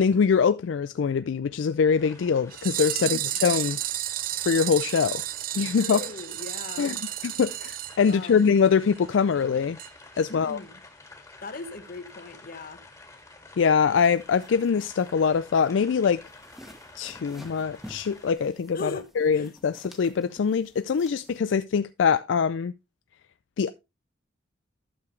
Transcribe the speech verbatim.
think who your opener is going to be, which is a very big deal because they're setting the tone for your whole show, you know? Yeah. And yeah. determining whether people come early as well. Mm. That is a great point, yeah. Yeah, I've, I've given this stuff a lot of thought. Maybe, like, too much. Like, I think about it very incessantly, but it's only it's only just because I think that um the